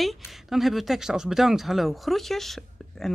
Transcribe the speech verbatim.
Dan hebben we teksten als bedankt, hallo, groetjes. En